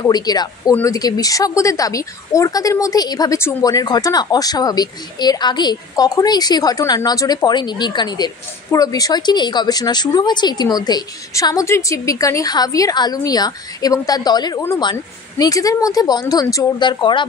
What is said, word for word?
নাগরিকেরা। অন্যদিকে বিশেষজ্ঞদের দাবি, ওরকাদের মধ্যে এভাবে চুম্বনের ঘটনা অস্বাভাবিক। এর আগে কখনোই সেই ঘটনা নজরে পড়েনি বিজ্ঞানীদের। পুরো বিষয়টি নিয়ে গবেষণা শুরু হয়েছে ইতিমধ্যেই। সামুদ্রিক জীববিজ্ঞানী হাভিয়ের আলুমিয়া এবং তার দলের অনুমান, নিজেদের মধ্যে বন্ধন জোরদার করা